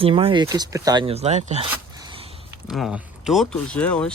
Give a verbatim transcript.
знімаю якісь питання, знаєте. О, тут вже ось